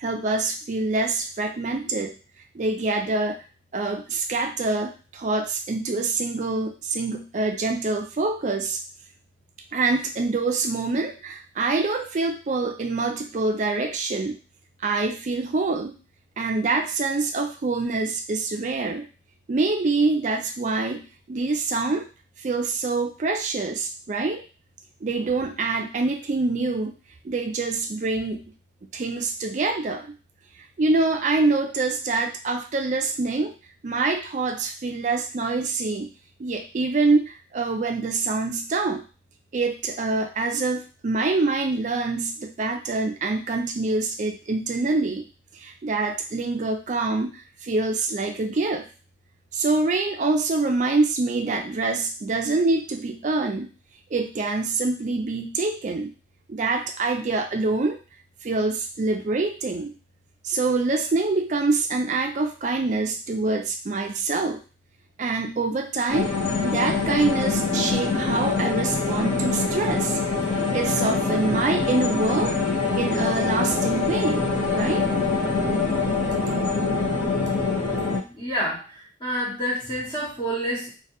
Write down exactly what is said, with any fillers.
help us feel less fragmented. They gather, uh, scatter thoughts into a single, single uh, gentle focus. And in those moments, I don't feel pulled in multiple directions. I feel whole. And that sense of wholeness is rare. Maybe that's why these sounds feel so precious, right? They don't add anything new, they just bring things together. You know, I noticed that after listening, my thoughts feel less noisy, yet even uh, when the sounds down. It uh, as if my mind learns the pattern and continues it internally. That linger calm feels like a gift. So rain also reminds me that rest doesn't need to be earned. It can simply be taken. That idea alone feels liberating. So listening becomes an act of kindness towards myself. And over time, that kindness shapes how I respond to stress. It softens my inner world in a lasting way, right? Yeah, uh, that sense of wholeness